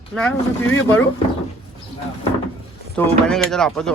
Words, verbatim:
ના પીવી ભરું તો મને કહે ચાલો આપણે તો